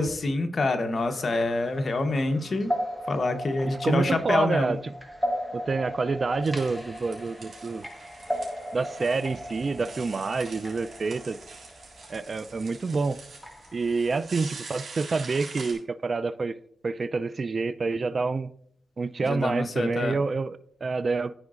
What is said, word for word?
Sim, cara, nossa, é realmente falar que a gente Ficou tirar o muito chapéu, foda, né? Tipo, tem a qualidade do, do, do, do, do, da série em si, da filmagem, dos efeitos, é, é, é muito bom. E é assim, tipo, só de você saber que, que a parada foi, foi feita desse jeito aí já dá um, um tchan a Já dá uma mais também. certa. Eu, eu, é, daí eu